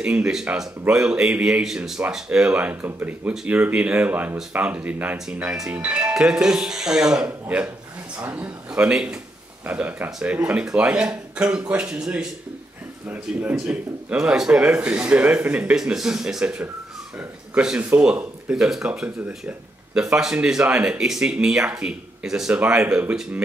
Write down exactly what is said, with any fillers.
English as Royal Aviation slash Airline Company. Which European airline was founded in nineteen nineteen? Curtis? K L M. Yep. Konik. I, don't, I can't say it. Konik Light. Yeah, current questions these. nineteen nineteen. No, no, it's a bit of everything. It's a bit of everything in business, et cetera. Question four. Business cops into this, yeah. The fashion designer Issey Miyake is a survivor of which